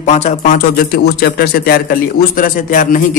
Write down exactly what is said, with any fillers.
पांच पांच ऑब्जेक्टिव उस चैप्टर से तैयार कर लिए, उस तरह से तैयार नहीं